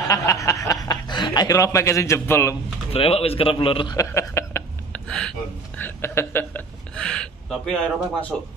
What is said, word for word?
Air omek kasih jebol. Brewok wis kerep lur. Tapi air omek masuk.